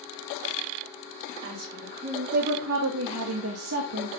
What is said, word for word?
As for the crew, they were probably having their supper